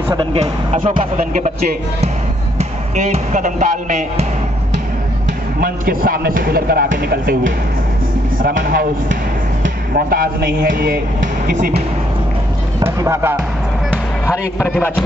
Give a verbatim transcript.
सदन के अशोका सदन के बच्चे एक कदम ताल में मंच के सामने से गुजर कर आगे निकलते हुए। रमन हाउस मोहताज नहीं है ये किसी भी प्रतिभा का, हर एक प्रतिभा